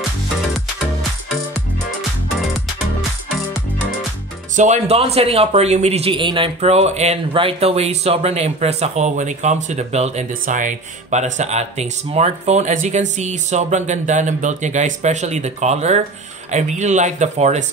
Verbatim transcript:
So I'm done setting up our Umidigi A nine Pro, and right away, sobrang na-impress ako when it comes to the build and design para sa ating smartphone. As you can see, sobrang ganda ng build niya guys, especially the color. I really like the forest